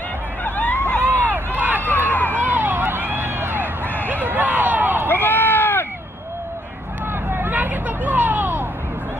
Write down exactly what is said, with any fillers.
Come on! You gotta get the ball!